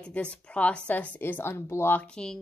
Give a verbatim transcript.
this process is unblocking